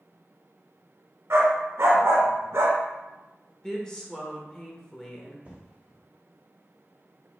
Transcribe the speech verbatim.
Bibbs swallowed painfully and